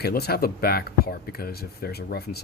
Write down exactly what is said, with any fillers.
Okay, let's have the back part, because if there's a rough and